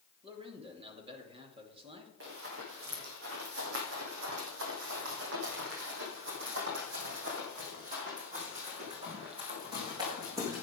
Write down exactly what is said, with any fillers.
Lorinda, now the better half of his life.